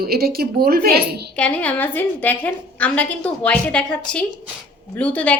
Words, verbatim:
এটা কি বলবে? Can you imagine? দেখেন আমরা কিন্তু হোয়াইটে দেখাচ্ছি, ব্লুতে দেখ